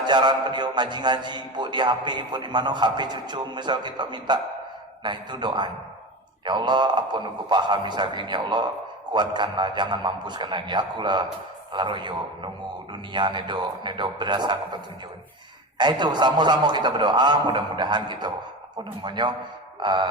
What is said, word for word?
ajaran beliau ngaji-ngaji pun di H P pun di mana H P cucung misal kita minta. Nah itu doa. Ya Allah, apa nunggu paham misal ini ya Allah, kuatkanlah, jangan mampuskan lagi aku lah. Lalu yo nunggu dunia nedo nedo berasa petunjuk. Nah itu sama-sama kita berdoa, mudah-mudahan kita apa namanya uh,